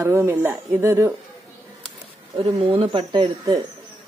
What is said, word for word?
അറിവുമില്ല. ഇതൊരു ഒരു മൂന്ന് പട്ട എടുത്ത്